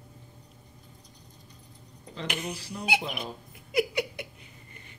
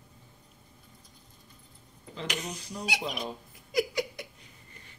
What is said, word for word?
A little snowplow.